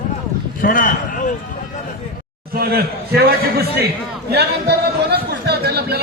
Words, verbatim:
सोडा शेवटची कुस्ती यानंतर दोनच कुस्त्या होतील आपल्याला.